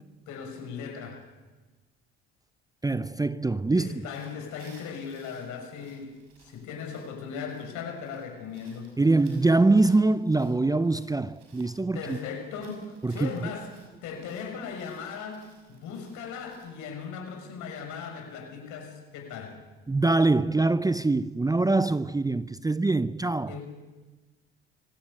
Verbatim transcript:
pero sin letra. Perfecto, listo. Está, está increíble, la verdad, si, si tienes oportunidad de escucharla, te la recomiendo. Iriam, ya mismo la voy a buscar, ¿listo? Porque, Perfecto. Porque... Yo, más, te, te dejo la llamada, búscala y en una próxima llamada me platicas qué tal. Dale, claro que sí. Un abrazo, Iriam, que estés bien. Chao. Sí.